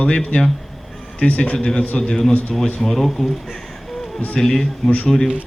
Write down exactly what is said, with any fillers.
липня тисяча дев'ятсот дев'яносто восьмого року у селі Мошурів